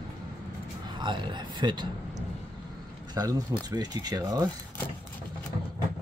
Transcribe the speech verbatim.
Alter, fett. Schneiden uns mal zwei Stückchen raus.